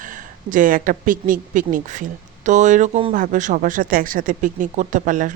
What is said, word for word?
যে একটা picnic picnic feel. তো এরকমভাবে সবার সাথে একসাথে পিকনিক করতে পারলে